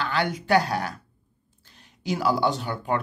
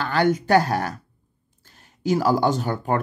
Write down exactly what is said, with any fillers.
فعلتها. In Al-Azhar part